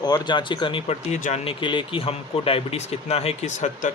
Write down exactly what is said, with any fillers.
और जांचें करनी पड़ती है जानने के लिए कि हमको डायबिटीज़ कितना है, किस हद तक